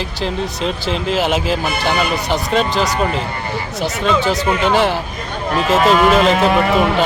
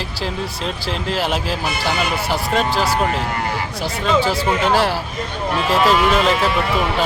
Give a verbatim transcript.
Like చేయండి, share చేయండి, అలాగే మన ఛానల్ సబ్స్క్రైబ్ చేసుకోండి. సబ్స్క్రైబ్ చేసుకుంటేనే మీకైతే వీడియోలు అయితే పెడుతూ ఉంటాను.